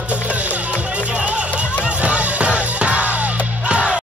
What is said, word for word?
(no speech)